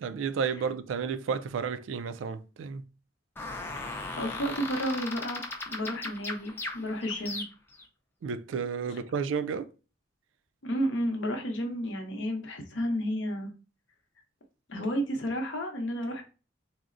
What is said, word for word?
طب ايه طيب برضو بتعملي في وقت فراغك ايه مثلا تاني؟ وفي وقت فراغي بقى بروح النادي، بروح الجيم. بت بتروح الجيم كده؟ امم بروح الجيم، يعني ايه، بحسها ان هي هوايتي صراحة، ان انا اروح